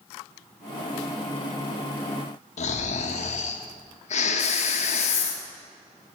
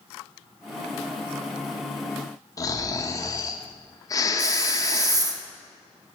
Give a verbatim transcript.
(no speech)